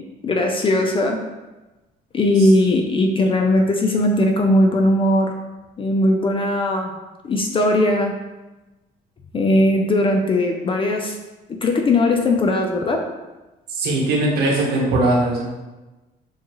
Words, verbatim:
graciosa y, y que realmente sí se mantiene con muy buen humor y muy buena historia eh, durante varias, creo que tiene varias temporadas, ¿verdad? Sí, tiene trece temporadas.